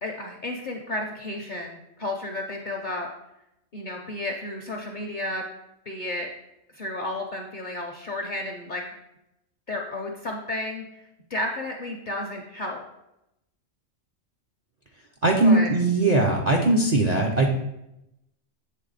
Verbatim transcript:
uh, uh, instant gratification culture that they build up, you know, be it through social media, be it through all of them feeling all shorthanded and like they're owed something, definitely doesn't help. I can But yeah, I can see that. I